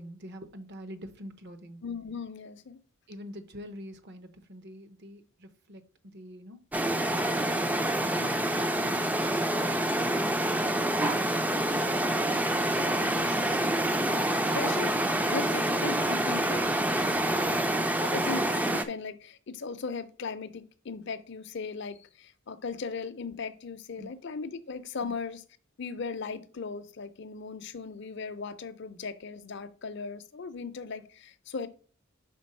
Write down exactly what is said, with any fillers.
They have entirely different clothing. Mm-hmm. Yes, yes. Even the jewelry is kind of different. They they reflect the you know Fashion doesn't only affect clothing, uh, as you mentioned, Stephen, like it's also have climatic impact. You say like uh, cultural impact. You say like climatic, like summers we wear light clothes, like in monsoon we wear waterproof jackets, dark colors, or winter like sweat